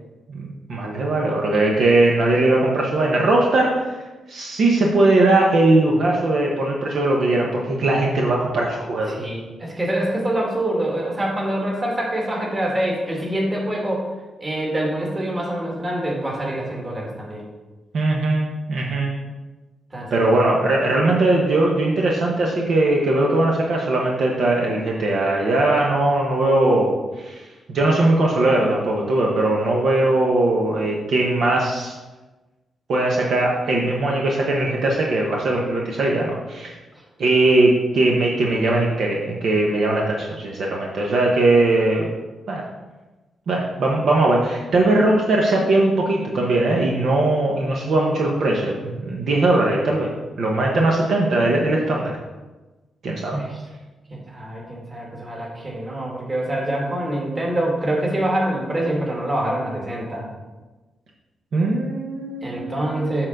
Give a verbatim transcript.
Vale, vale, porque que nadie le iba a comprar su vaina. Rockstar sí se puede dar el lujazo de poner el precio de lo que quieran, porque es que la gente lo va a comprar su juego. Sí, es que, es que esto es lo absurdo. eh, O sea, cuando Rockstar saque eso a G T A seis, el siguiente juego eh, de algún estudio más o menos grande va a salir a cien dólares también. Ujú, ujú. Entonces, Pero bueno, re- realmente yo, yo interesante así que, que veo que van a sacar solamente está el G T A. Ya no, no veo, yo no soy muy consolero tampoco, tuve, pero no veo eh, qué más pueda sacar el mismo año que saquen el G T A seis, que va a ser dos mil veintiséis ya, ¿no? Eh, que me, que me llama el interés, que me llama la atención, sinceramente. O sea que, bueno, bueno, vamos, vamos a ver. Tal vez Rockstar se apiade un poquito también, ¿eh? Y no, y no suba mucho los precios. Diez dólares, tal vez. Lo aumenten a setenta el, el estándar. ¿Quién sabe? eh, quién sabe, quién sabe, pues ojalá que no, porque, o sea, ya con Nintendo creo que sí bajaron el precio, pero no lo bajaron a sesenta. Mm, Entonces,